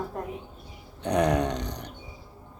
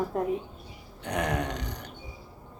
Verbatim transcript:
Aferin. Ee,